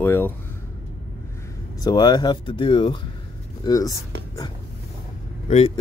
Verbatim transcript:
oil. So what I have to do is right